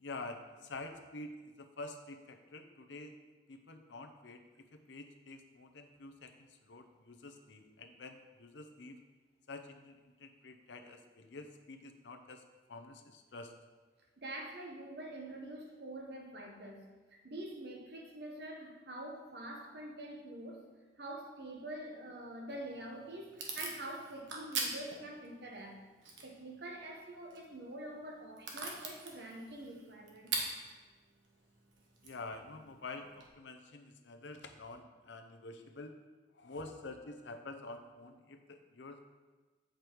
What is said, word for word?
Yeah, site speed is the first big factor. Today, people don't wait. If a page takes more than few seconds to load, users leave. And when users leave, search engine interpret that as failure. Speed is not just performance, it's trust. That's why Google introduced Core Web Vitals. These metrics measure how fast content loads, how stable uh, the layout is, and how quickly users can interact. Technical S E O is no longer optional, it's a ranking requirement. Yeah, you know, mobile optimization is another non-negotiable. Most searches happens on phone. If the, your